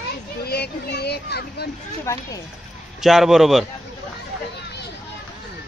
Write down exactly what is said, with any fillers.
चार बरोबर